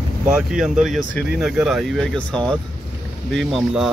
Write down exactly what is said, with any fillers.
बाकी अंदर ये श्रीनगर हाईवे के साथ भी मामला